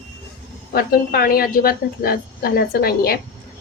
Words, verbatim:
परतून पाणी अजिबात घातला घालायचं नाही आहे.